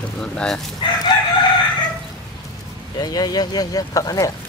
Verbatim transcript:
Được đây à. Yeah yeah yeah yeah yeah thật anh nè.